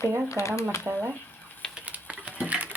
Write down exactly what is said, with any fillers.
కొద్దిగా గరం మసాలా,